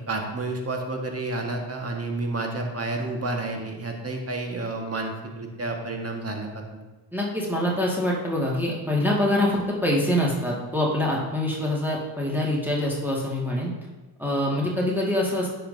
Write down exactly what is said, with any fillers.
आत्मविश्वास वगैरे आला का? आणि मी माझ्या पायावर उभा राहिले ह्याचाही काही अ, मानसिकरित्या परिणाम झाला का? नक्कीच. मला तर असं वाटतं बघा, की पहिला पगार हा फक्त पैसे नसतात. तो आपल्या आत्मविश्वासाचा पहिला रिचार्ज असतो असं मी म्हणेन. अ, म्हणजे कधी-कधी असं असतं